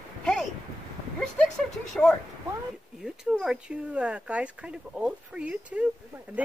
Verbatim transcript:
Hey, your sticks are too short. What? You two, aren't you uh, guys kind of old for YouTube? And